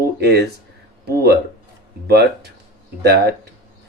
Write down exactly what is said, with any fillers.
is poor, but that